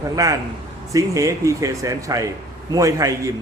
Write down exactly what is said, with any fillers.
ทางด้านสิงเห พี เค แสนชัยมวยไทยยิม